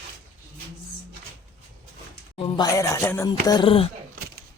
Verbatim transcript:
बाहेर आल्यानंतर